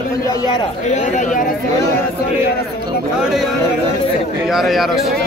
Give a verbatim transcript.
यार यार यार यार यार